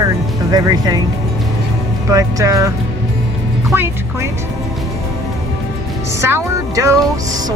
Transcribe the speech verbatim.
of everything. But uh, quaint, quaint. Sourdough